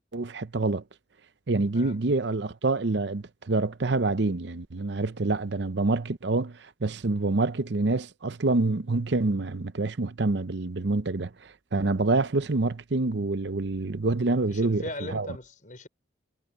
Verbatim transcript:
في حتة غلط. يعني دي مم. دي الأخطاء اللي تداركتها بعدين، يعني اللي أنا عرفت لا ده أنا بماركت أه، بس بماركت لناس أصلا ممكن ما, ما تبقاش مهتمة بال- بالمنتج ده. فأنا بضيع فلوس الماركتينج وال- والجهد اللي أنا مش ببذله بيبقى في الفئة اللي انت الهوا. مش مش